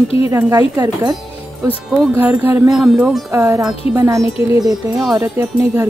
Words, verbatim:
की रंगाई कर कर उसको घर घर में हम लोग राखी बनाने के लिए देते हैं। औरतें अपने घर